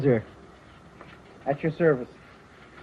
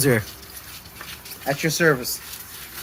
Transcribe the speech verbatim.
At your service.